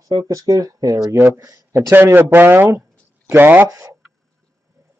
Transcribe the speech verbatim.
Focus good. There we go. Antonio Brown, Goff,